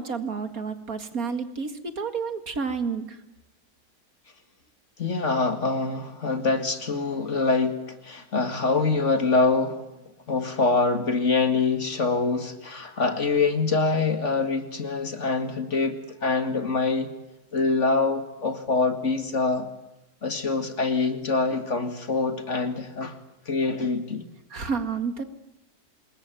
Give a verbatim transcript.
about our personalities without even trying. Yeah, uh, uh, that's true. Like uh, how your love for biryani shows uh, you enjoy uh, richness and depth, and my love for pizza uh, shows I enjoy comfort and uh, creativity. Um, the